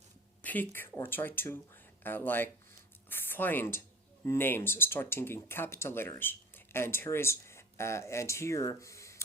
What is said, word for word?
pick or try to uh, like find names, start thinking capital letters. And here is uh, and here